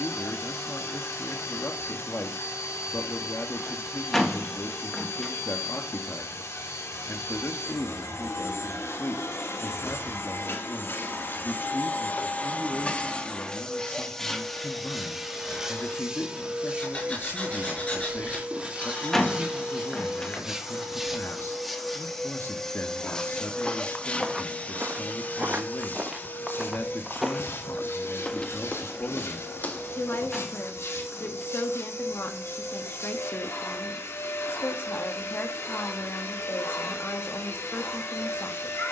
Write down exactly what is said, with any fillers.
Peter does not wish to interrupt his wife, but would rather continue his work with the things that occupy him, and for this reason he does not sleep, but happens on his wing. Each evening the three ravens who are in his company combine, and if he did not definitely see the awful thing, at least he was aware that it had come to pass. What was it then that suddenly struck him this solitary ring, so that the change started as he felt the pull of it? He lighted his lamp, but it was so damp and rotten she sank straight through it for him. Still tired, her hair flying around her face and her eyes almost bursting from their sockets,